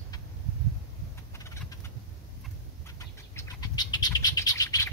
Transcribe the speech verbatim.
(no speech)